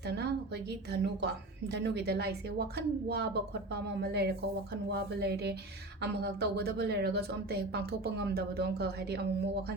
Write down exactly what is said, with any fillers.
ꯇꯅ ꯑꯩꯈꯣꯏꯒꯤ ꯙꯅꯨ ꯀꯣ ꯙꯅꯨꯒꯤꯗ ꯂꯥꯛꯏꯁꯦ ꯋꯥꯈꯜ ꯋꯥꯕ ꯈꯣꯠꯄ ꯑꯃ ꯑꯃ ꯂꯩꯔꯦꯀꯣ ꯋꯥꯈꯜ ꯋꯥꯕ ꯂꯩꯔꯦ ꯑꯃꯈꯛ ꯇꯧꯒꯗꯕ ꯂꯩꯔꯒꯁꯨ ꯑꯝꯇ ꯍꯦꯛ ꯄꯥꯡꯊꯣꯛꯄ ꯉꯝꯗꯕꯗꯣ ꯑꯃꯈꯛ ꯍꯥꯏꯗꯤ ꯑꯃꯨꯛ ꯑꯃꯨꯛ ꯋꯥꯈꯜ